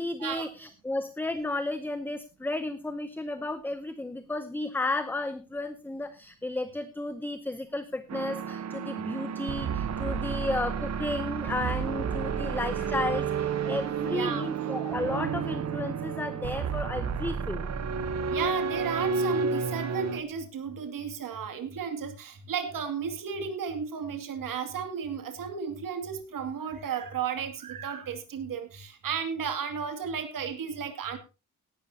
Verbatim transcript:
they uh, spread knowledge and they spread information about everything, because we have our influence in the related to the physical fitness, to the beauty, to the uh, cooking, and to the lifestyles. Every Yeah. means a lot of influences are there for every field. Yeah, there are some disadvantages due to these uh, influences, like uh, misleading the information. Uh, some im- some influences promote uh, products without testing them, and uh, and also like uh, it is like